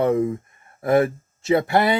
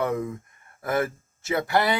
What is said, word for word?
Uh, Japan